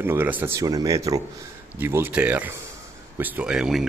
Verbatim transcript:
della stazione metro di Voltaire. Questo è un